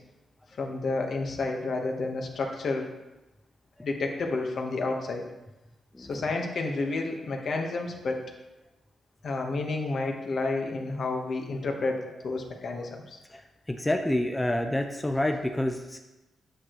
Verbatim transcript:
from the inside rather than a structure detectable from the outside. So science can reveal mechanisms, but uh, meaning might lie in how we interpret those mechanisms. Exactly, uh, that's so right because